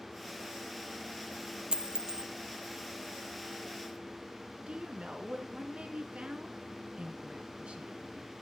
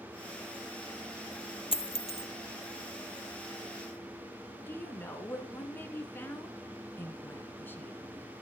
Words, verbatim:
Do you know what one may be found in Great Britain?